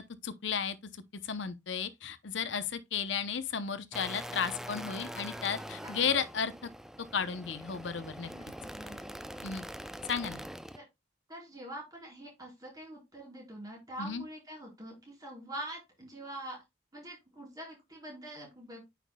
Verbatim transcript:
तू चुकला आहे, तू चुकीचं म्हणतोय. जर असं केल्याने समोरच्याला त्रास पण होईल आणि त्यात गैरअर्थ तो काढून घेईल. हो, बरोबर. नक्कीच. हं, सांगा ना. तर तर जेव्हा आपण हे असं काही उत्तर देतो ना, हं, त्यामुळे काय होतं, की संवाद जेव्हा म्हणजे पुढच्या व्यक्तीबद्दल